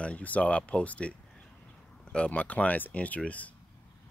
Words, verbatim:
You saw I posted uh, my client's interest